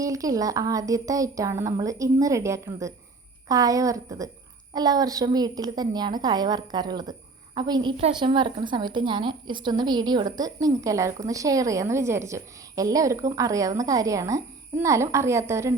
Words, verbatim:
ഇതിലേക്കുള്ള ആദ്യത്തെ ഐറ്റമാണ് നമ്മൾ ഇന്ന് റെഡിയാക്കുന്നത്, കായ വറുത്തത്. എല്ലാ വർഷവും വീട്ടിൽ തന്നെയാണ് കായ വറുക്കാറുള്ളത്. അപ്പോൾ ഈ പ്രാവശ്യം വറുക്കുന്ന സമയത്ത് ഞാൻ ജസ്റ്റ് ഒന്ന് വീഡിയോ എടുത്ത് നിങ്ങൾക്ക് എല്ലാവർക്കും ഒന്ന് ഷെയർ ചെയ്യാമെന്ന് വിചാരിച്ചു. എല്ലാവർക്കും അറിയാവുന്ന കാര്യമാണ്, എന്നാലും അറിയാത്തവരുണ്ട്.